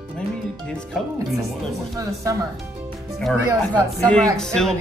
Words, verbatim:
Maybe it's cold. This, in the is, this is for the summer. This video is about summer activity.